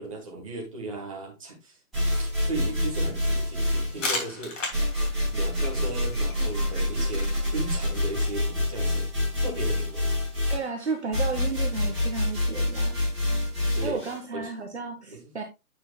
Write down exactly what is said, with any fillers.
的那种乐队啊，对你就是很熟悉，你听过的是鸟叫声，然后还有一些日常的一些影像是特别的美。对啊，就是白噪音这种也非常的解压。哎，我刚才好像感